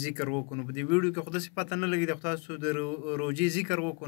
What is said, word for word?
ذکر وکړو. په دې ویډیو کې خو داسې پته نه لګي د تاسو د روژې ذکر وکړو